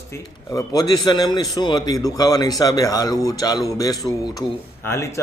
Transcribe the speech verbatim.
હવે પોઝિશન એમની શું હતી? દુખાવાના હિસાબે હાલવું, ચાલવું, બેસવું, ઉઠવું? હાલી